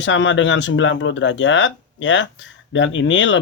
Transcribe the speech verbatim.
sama dengan sembilan puluh derajat ya. Dan ini lebih